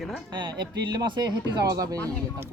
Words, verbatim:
না? হ্যাঁ, এপ্রিল মাসে হেঁটে যাওয়া যাবে।